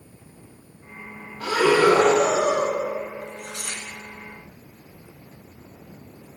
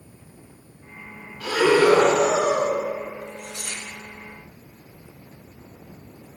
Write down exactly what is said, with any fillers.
(no speech)